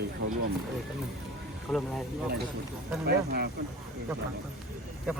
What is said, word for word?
เขาร่วมเขาร่วมอะไรก็หาจะพักจะพัก